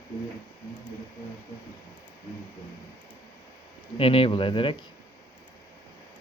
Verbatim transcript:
Enable ederek